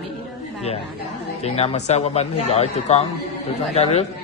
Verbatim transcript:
Dạ. Chừng nào mà xa qua bến thì gọi tụi con, tụi con ra rước.